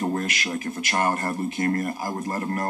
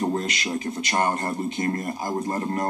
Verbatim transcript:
a wish, like if a child had leukemia, I would let them know.